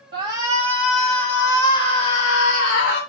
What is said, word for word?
(no speech)